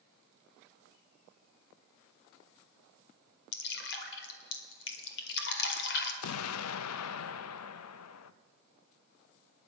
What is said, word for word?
(no speech)